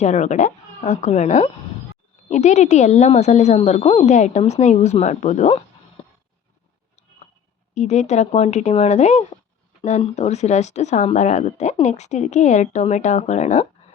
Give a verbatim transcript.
Jar ಒಳಗಡೆ ಹಾಕ್ಕೊಳ್ಳೋಣ. ಇದೇ ರೀತಿ ಎಲ್ಲ ಮಸಾಲೆ ಸಾಂಬಾರಿಗೂ ಇದೇ ಐಟಮ್ಸ್ನ ಯೂಸ್ ಮಾಡ್ಬೋದು. ಇದೇ ಥರ ಕ್ವಾಂಟಿಟಿ ಮಾಡಿದ್ರೆ ನಾನು ತೋರಿಸಿರೋ ಅಷ್ಟು ಸಾಂಬಾರು ಆಗುತ್ತೆ. ನೆಕ್ಸ್ಟ್ ಇದಕ್ಕೆ ಎರಡು ಟೊಮೆಟೊ ಹಾಕೊಳ್ಳೋಣ.